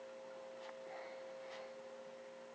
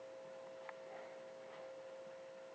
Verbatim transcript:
(no speech)